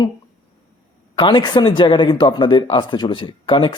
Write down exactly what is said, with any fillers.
কানেকশনের জায়গাটা কিন্তু আপনাদের আসতে চলেছে। কানেকশন